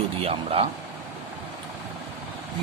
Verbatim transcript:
যদি আমরা